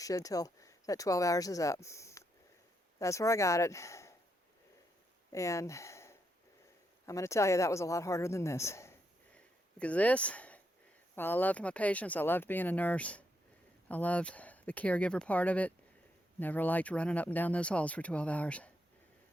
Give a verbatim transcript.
shed till that twelve hours is up. That's where I got it. And I'm going to tell you that was a lot harder than this. Because this, while I loved my patients, I loved being a nurse, I loved the caregiver part of it, never liked running up and down those halls for twelve hours.